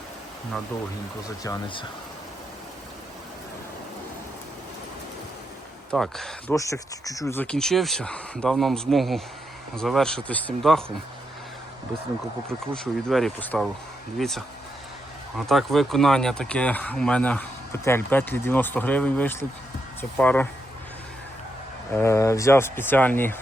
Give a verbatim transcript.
надовгенько затягнеться. Так, дощик чуть-чуть закінчився, дав нам змогу завершити з цим дахом. Бистренько поприкручував і двері поставив. Дивіться, а так виконання таке у мене петель. Петлі дев'яносто гривень вийшли, це пара. Е, взяв спеціальні